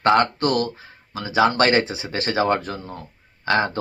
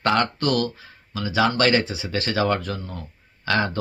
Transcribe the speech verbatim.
তার তো মানে যান বাইরাইতেছে দেশে যাওয়ার জন্য, হ্যাঁ